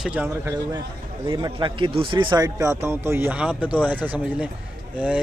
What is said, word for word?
जानवर खड़े हुए हैं। अभी मैं ट्रक की दूसरी साइड पे आता हूँ तो यहाँ पे तो ऐसा समझ लें